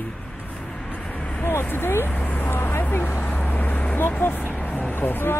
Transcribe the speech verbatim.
Oh, today uh, I think more coffee. More coffee.